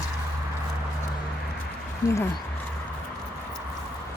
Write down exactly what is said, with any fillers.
นี่ค่ะ